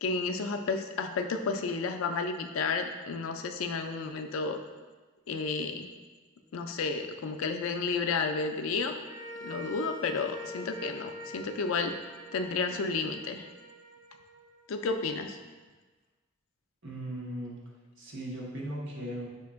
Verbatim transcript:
que en esos aspec- aspectos pues sí las van a limitar. No sé si en algún momento, eh, no sé, como que les den libre albedrío, lo dudo, pero siento que no, siento que igual tendrían sus límites. ¿Tú qué opinas? Mm, sí, yo opino que